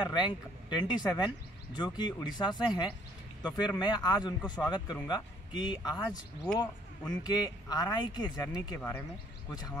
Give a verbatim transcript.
Rank सत्ताईस जो कि उड़ीसा से हैं। तो फिर मैं आज उनको स्वागत करूंगा कि आज वो उनके आरआई के जर्नी के बारे में कुछ